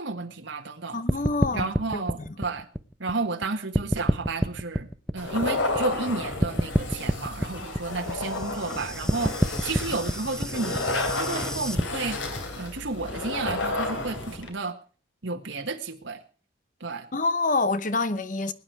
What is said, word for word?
的问题嘛，等等。哦，然后对，然后我当时就想，好吧，就是嗯，因为只有一年的那个钱嘛，然后就说那就先工作吧。然后其实有的时候就是你拿工作之后，你会嗯，就是我的经验来说，就是会不停的有别的机会。对，哦，我知道你的意思。